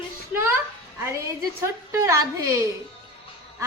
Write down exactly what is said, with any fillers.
কৃষ্ণ আর এই যে ছোট্ট রাধে।